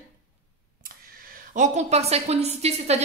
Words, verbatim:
Rencontre par synchronicité, c'est-à-dire